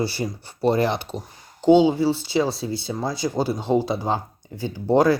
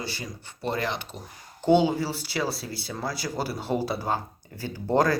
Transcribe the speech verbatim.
Усім в порядку. Кол Вілс Челсі, вісім матчів, один гол та два відбори.